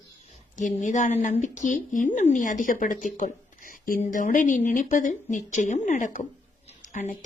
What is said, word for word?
என் மீதான நம்பிக்கையை இன்னும் நீ அதிகப்படுத்திக் கொள். இந்த நொடி நீ நினைப்பது நிச்சயம் நடக்கும். அனைத்து